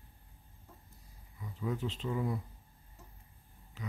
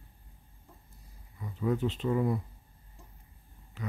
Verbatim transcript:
Вот в эту сторону.